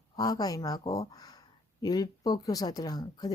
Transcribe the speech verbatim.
화가 임하고 율법 교사들은 그들